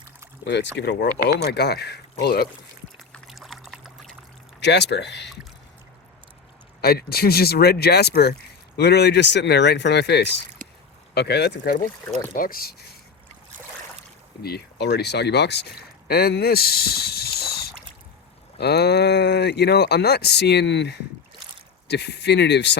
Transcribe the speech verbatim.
Let's give it a whirl. Oh my gosh. Hold up. Jasper. I just read Jasper literally just sitting there right in front of my face. Okay, that's incredible. Pull out the box. The already soggy box. And this, uh, you know, I'm not seeing definitive signs.